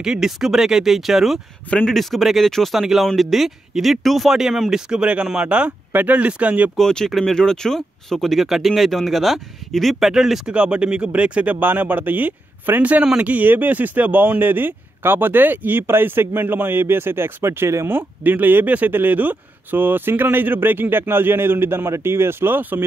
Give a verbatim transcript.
Disc brake అయితే ఇచ్చారు. Front disc brake అయితే చూస్తానికి ఇలా ఉండిద్ది. ఇది two forty MM disc brake అనమాట. పెట్రోల్ డిస్క్ అని చెప్పుకోవచ్చు. ఇక్కడ మీరు చూడొచ్చు. సో కొద్దిగా కటింగ్ అయితే ఉంది కదా. ఇది పెట్రోల్ డిస్క్ కాబట్టి మీకు బ్రేక్స్ అయితే బాగానే పడతాయి. ఫ్రంట్స్ అయినా మనకి ఏబిఎస్ ఇస్తే బాగుండేది, కాకపోతే ఈ ప్రైస్ సెగ్మెంట్లో మనం ఏబిఎస్ అయితే ఎక్స్పెక్ట్ చేయలేము. దీంట్లో ఏబిఎస్ అయితే లేదు. సో సింక్రనైజ్డ్ బ్రేకింగ్ టెక్నాలజీ అనేది ఉండిద్ది అనమాట టీవీఎస్లో. సో